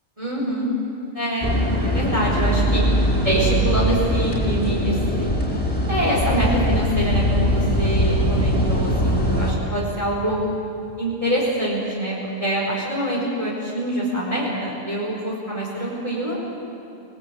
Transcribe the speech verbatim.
Uhum. É, é verdade, eu acho que, eh, estipulando esse limi esse é, essa meta financeira, né, como você comentou, assim, eu acho que pode ser algo interessante, né, porque aí a partir do momento que eu atinjo essa meta, eu vou ficar mais tranquila